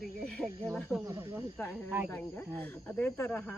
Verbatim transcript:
ಅದೇ ತರಹ